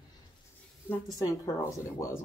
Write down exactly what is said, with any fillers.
Not the same curls that it was